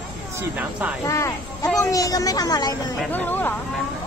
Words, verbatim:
ฉีดน้ำใส่ใช่แล้วพวกนี้ก็ไม่ทำอะไรเลยเพิ่งรู้เหรอ